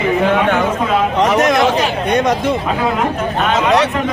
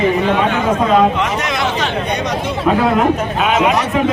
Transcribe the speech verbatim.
అంతే